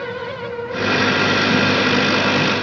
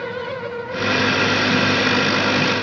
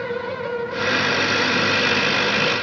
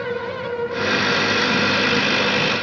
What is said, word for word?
(no speech)